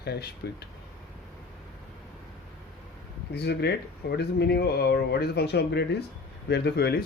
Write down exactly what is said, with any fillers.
hash bit. This is a grade. What is the meaning of, or what is the function of grade is? Where the fuel is.